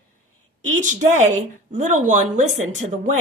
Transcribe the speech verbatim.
Each day, little one listened to the wind.